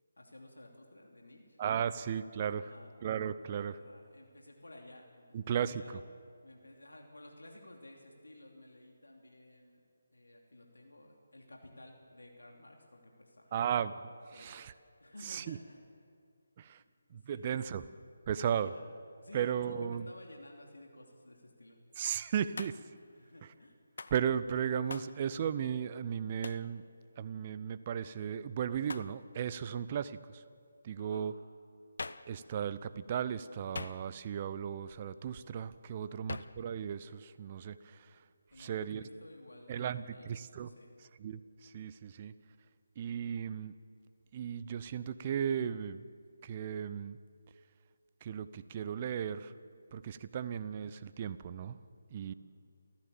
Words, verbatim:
Ah, sí, claro, claro, claro. Un clásico. Me empecé a, como los clásicos de ese estilo, me leí también, eh, aquí lo tengo, El Capital de Karl Marx, porque pues también me Ah, gustaba bastante. sí. De- denso, pesado. Sí, justo porque Pero estaba llenado así de cosas de ese estilo. sí, sí. Pero, pero digamos, eso a mí, a mí me, a mí me parece, vuelvo y digo, ¿no? Esos son clásicos. Digo, está El Capital, está Así habló Zaratustra, ¿qué otro más por ahí de esos? No sé, El series. Anticristo igual El me, me gusta, Anticristo, sí. sí, sí, sí, sí. Y, y yo siento que, que que lo que quiero leer, porque es que también es el tiempo, ¿no? Y